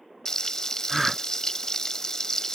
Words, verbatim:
(no speech)